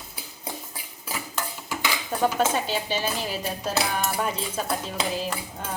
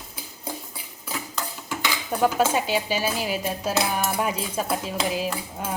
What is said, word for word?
तर बाप्पासाठी आपल्याला नैवेद्य तर भाजी चपाती वगैरे